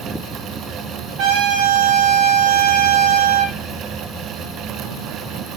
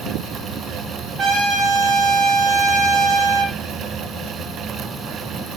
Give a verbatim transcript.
(no speech)